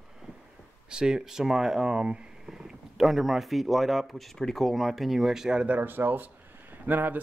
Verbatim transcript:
See, so my um, under my feet light up, which is pretty cool in my opinion. We actually added that ourselves. And then I have this